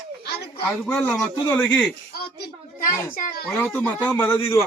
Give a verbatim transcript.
അത് പോയല്ല മറ്റൊന്നും ഒലക്കി ഓരോ മത്താൻ മത ചെയ്തു